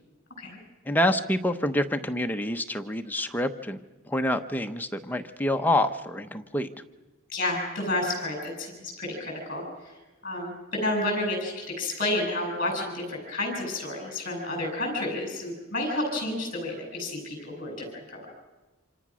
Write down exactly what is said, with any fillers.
Okay. And ask people from different communities to read the script and point out things that might feel off or incomplete. Yeah, the last part that seems pretty critical. Um, but now I'm wondering if you could explain how watching different kinds of stories from other countries m- might help change the way that we see people who are different from us.